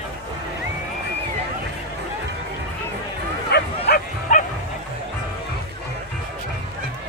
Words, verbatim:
(no speech)